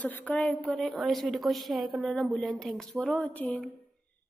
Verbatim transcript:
Subscribe करें और इस वीडियो को शेयर करना ना भूलें। Thanks for watching.